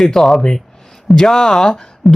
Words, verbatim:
দিতে হবে, যা